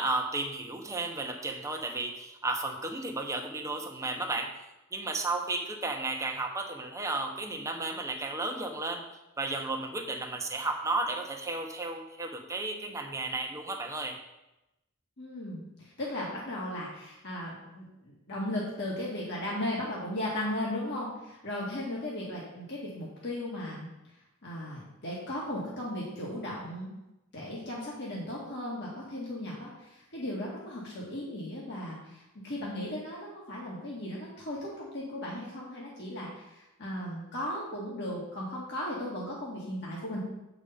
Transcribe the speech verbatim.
Ờ, tìm hiểu thêm về lập trình thôi, tại vì, à, phần cứng thì bao giờ cũng đi đôi với phần mềm á bạn. Nhưng mà sau khi cứ càng ngày càng học á, thì mình thấy, ờ, cái niềm đam mê mình lại càng lớn dần lên, và dần rồi mình quyết định là mình sẽ học nó để có thể theo theo theo được cái cái ngành nghề này luôn á bạn ơi. Tức là bắt đầu là, à, động lực từ cái việc là đam mê bắt đầu cũng gia tăng lên, đúng hông? Rồi thêm nữa cái việc là, cái việc mục tiêu mà, à, để có một cái công việc chủ động để chăm sóc gia đình tốt hơn và có thêm thu nhập á, cái điều đó nó có thật sự ý nghĩa và khi bạn nghĩ đến nó, nó có phải là một cái gì đó nó thôi thúc trong tim của bạn hay không? Hay nó chỉ là, ờ, có cũng được, còn không có thì tôi vẫn có công việc hiện tại của mình?